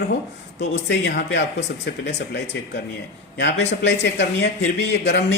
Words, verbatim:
हो तो उससे यहाँ पे आपको सबसे पहले सप्लाई चेक करनी है। यहाँ पे सप्लाई चेक करनी है, फिर भी ये गर्म नहीं